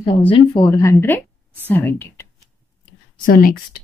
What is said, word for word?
thousand four hundred seventy-two. So next,